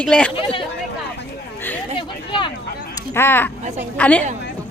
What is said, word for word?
อีกแล้วค่ะอันนี้